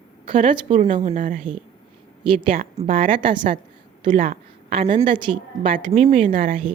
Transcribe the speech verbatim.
खरंच पूर्ण होणार आहे. येत्या बारा तासात तुला आनंदाची बातमी मिळणार आहे.